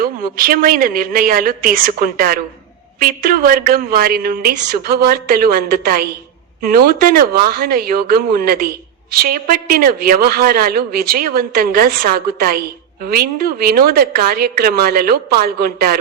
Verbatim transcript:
ముఖ్యమైన నిర్ణయాలు తీసుకుంటారు. పితృవర్గం వారి నుండి శుభవార్తలు అందుతాయి. నూతన వాహన యోగం ఉన్నది. చేపట్టిన వ్యవహారాలు విజయవంతంగా సాగుతాయి. విందు వినోద కార్యక్రమాలలో పాల్గొంటారు.